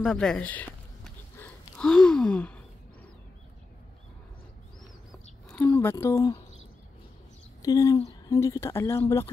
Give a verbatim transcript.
Babés. Hmm. Ano ba to? Tingnan, hindi kita alam. Bulak